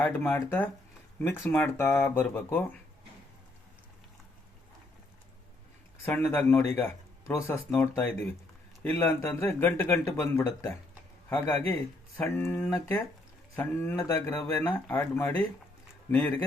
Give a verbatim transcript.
Add ಮಾಡ್ತಾ mix ಮಾಡ್ತಾ ಬರಬೇಕು. ಸಣ್ಣದಾಗಿ ನೋಡಿ, ಈಗ ಪ್ರೋಸೆಸ್ ನೋಡ್ತಾ ಇದ್ದೀವಿ. ಇಲ್ಲ ಅಂತಂದರೆ ಗಂಟು ಗಂಟು ಬಂದ್ಬಿಡುತ್ತೆ. ಹಾಗಾಗಿ ಸಣ್ಣಕ್ಕೆ ಸಣ್ಣದಾಗಿ ರವೆನ ಆ್ಯಡ್ ಮಾಡಿ ನೀರಿಗೆ